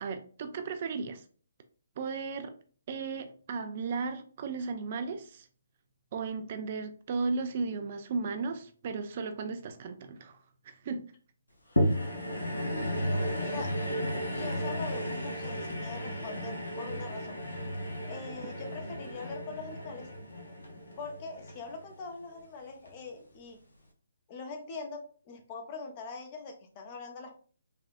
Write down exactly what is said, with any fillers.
A ver, ¿tú qué preferirías? ¿Poder eh, hablar con los animales o entender todos los idiomas humanos, pero solo cuando estás cantando? Mira, yo esa la veo como sencilla de responder por una razón. Eh, yo preferiría hablar con los animales porque si hablo con todos los animales eh, y los entiendo, les puedo preguntar a ellos de qué están hablando las